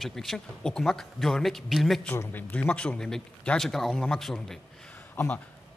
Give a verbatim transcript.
çekmek için okumak, görmek, bilmek zorundayım. Duymak zorundayım. Gerçekten anlamak zorundayım. Ama